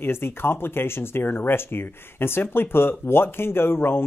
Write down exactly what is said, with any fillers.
is the complications during a rescue. And simply put, what can go wrong